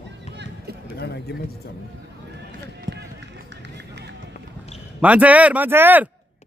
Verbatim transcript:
मान्छे हेर मान्छे हेर